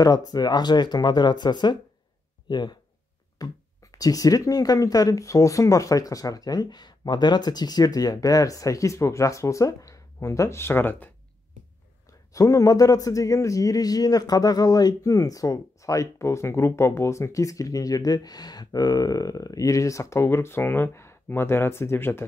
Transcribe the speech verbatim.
Ақжайықтың модерациясы тексереді менің комментариім, сосын барып сайтқа шығарады. Яғни модерация тексерді, бәрі сәйкес болып жақсы болса, онда шығарады. Сонымен модерация дегеніміз ережені қадағалайтын, сол сайт болсын, группа болсын, кез келген жерде ереже сақталу керек, соны модерация деп жатады.